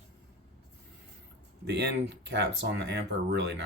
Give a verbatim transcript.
The end caps on the amp are really nice.